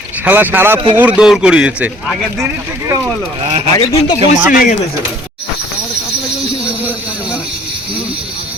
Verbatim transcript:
শালা সারা পুকুর দৌড় করিয়েছে। আগের দিনই তো কি হলো, আগের দিন তো বসি ভেঙে গেছে।